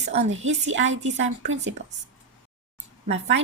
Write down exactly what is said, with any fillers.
on the H C I design principles. My final